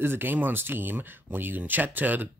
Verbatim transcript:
is a game on Steam when you can chat to the